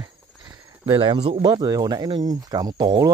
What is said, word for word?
Đây là em rũ bớt rồi, hồi nãy nó cả một tổ luôn.